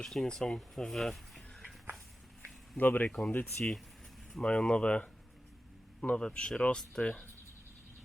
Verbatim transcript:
Rośliny są w dobrej kondycji, mają nowe, nowe przyrosty.